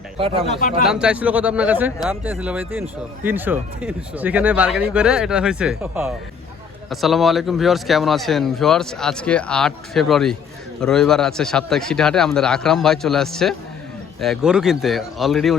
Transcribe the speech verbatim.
দাম চাইছিল কত আপনার কাছে? দাম চাইছিল ভাই তিনশো তিনশো তিনশো সেখানে বার্গেনিং করে এটা হয়েছে। আসসালামু আলাইকুম ভিউয়ার্স, কেমন আছেন ভিউয়ার্স? আজকে আট ফেব্রুয়ারি রবিবার আছে সাপ্তাহিক সিটি হাটে আমাদের আকরাম ভাই চলে আসছে গরু কিনতে। অলরেডি